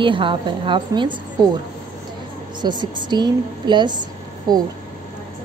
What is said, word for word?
ये हाफ है, half means four, so sixteen plus four